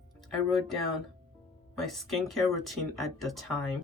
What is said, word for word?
I wrote down my skincare routine at the time.